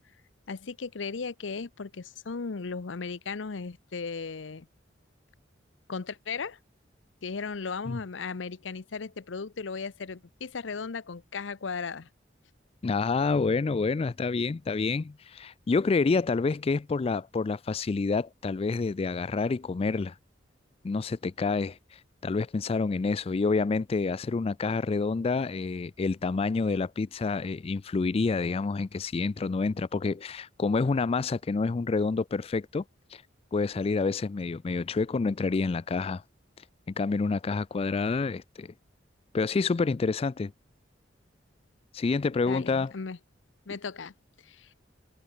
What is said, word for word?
Así que creería que es porque son los americanos, este, Contreras, que dijeron, lo vamos Mm. a, a americanizar este producto y lo voy a hacer en pizza redonda con caja cuadrada. Ah, bueno, bueno, está bien, está bien. Yo creería tal vez que es por la, por la facilidad tal vez de, de agarrar y comerla. No se te cae. Tal vez pensaron en eso. Y obviamente hacer una caja redonda, eh, el tamaño de la pizza eh, influiría, digamos, en que si entra o no entra. Porque como es una masa que no es un redondo perfecto, puede salir a veces medio, medio chueco, no entraría en la caja. En cambio, en una caja cuadrada, este. Pero sí, súper interesante. Siguiente Dale, pregunta. me, me toca.